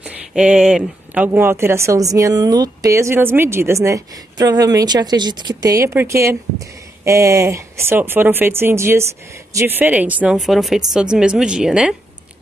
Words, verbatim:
é, alguma alteraçãozinha no peso e nas medidas, né? Provavelmente eu acredito que tenha, porque é, so, foram feitos em dias diferentes, não foram feitos todos no mesmo dia, né?